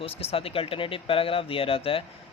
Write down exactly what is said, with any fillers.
उसके साथ एक अल्टरनेटिव पैराग्राफ दिया रहता है